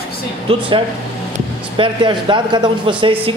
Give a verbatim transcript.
Sim. Tudo certo? Espero ter ajudado cada um de vocês. Siga